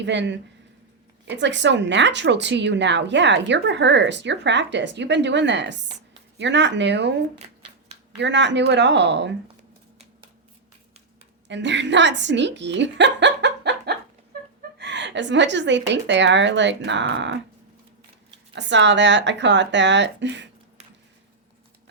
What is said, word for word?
even, it's like so natural to you now. Yeah, you're rehearsed. You're practiced. You've been doing this. You're not new. You're not new at all. And they're not sneaky. As much as they think they are, like, nah. I saw that. I caught that.